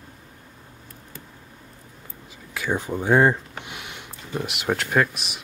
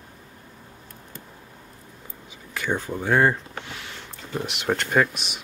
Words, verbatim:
Just be careful there. I'm going to switch picks.